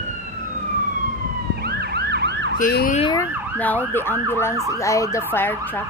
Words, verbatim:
Here, now the ambulance, uh, the fire truck